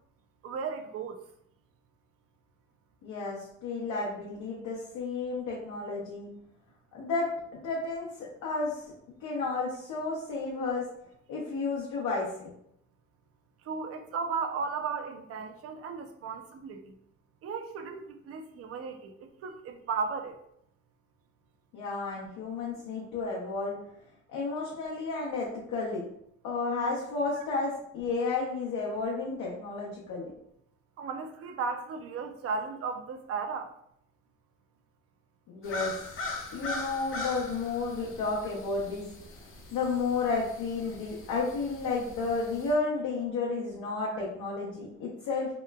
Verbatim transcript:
where it goes. Yes, still I believe the same technology that threatens us can also save us if used wisely. True, it's about, all about intention and responsibility. A I shouldn't replace humanity, it should empower it. Yeah, and humans need to evolve emotionally and ethically, uh, as fast as A I is evolving technologically. Honestly, that's the real challenge of this era. Yes, you know, the more we talk about this, the more I feel the I feel like the real danger is not technology itself